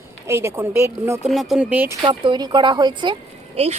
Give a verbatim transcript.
এই দেখুন বেড, নতুন নতুন বেড সব তৈরি করা হয়েছে। এই